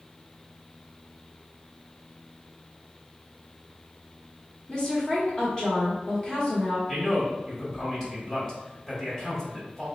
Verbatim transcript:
Mister Frank Upjohn of Castleknock. You know, you could call me to be blunt, that the accounts have been false.